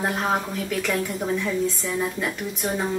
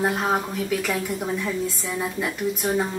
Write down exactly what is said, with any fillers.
nalha kong hibit lain kang kaman hal ni sen at natuto ng